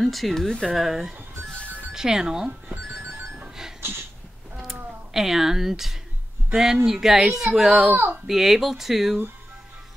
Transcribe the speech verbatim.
to the channel, and then you guys will be able to